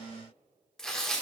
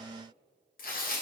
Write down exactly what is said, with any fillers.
(no speech)